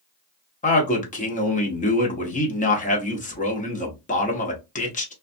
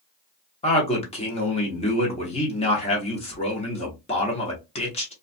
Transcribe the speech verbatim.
Our good king only knew it, would he not have you thrown into the bottom of a ditch?